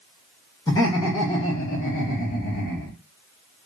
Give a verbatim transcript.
(no speech)